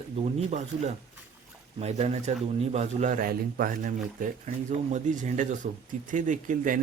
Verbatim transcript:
दोन्ही बाजूला मैदानाच्या दोन्ही बाजूला रॅलिंग पाहायला मिळते आणि जो मधी झेंड्याच असतो तिथे देखील त्याने